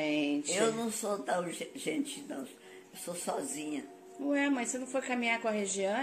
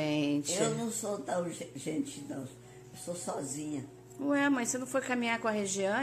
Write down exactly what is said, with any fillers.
Gente. Eu não sou tal gente, não. Eu sou sozinha. Ué, mas você não foi caminhar com a Regiane?